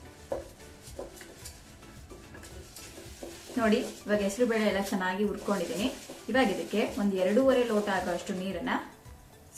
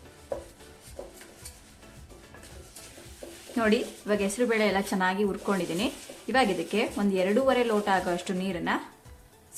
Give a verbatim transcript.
ನೋಡಿ ಇವಾಗ ಹೆಸರು ಬೇಳೆ ಎಲ್ಲ ಚೆನ್ನಾಗಿ ಹುರ್ಕೊಂಡಿದ್ದೀನಿ. ಇವಾಗ ಇದಕ್ಕೆ ಒಂದು ಎರಡೂವರೆ ಲೋಟ ಆಗುವಷ್ಟು ನೀರನ್ನ